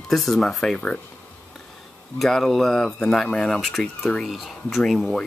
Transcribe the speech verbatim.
This is my favorite. Gotta love the Nightmare on Elm Street three Dream Warrior.